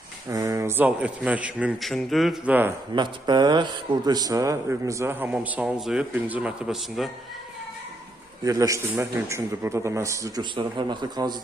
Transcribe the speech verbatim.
zal etmək mümkündür və mətbəx, burada isə evimizə hamam salon zeyt birinci mərtəbəsində yerləşdirmək mümkündür. Burada da mən sizi göstərim, hörmətli kanal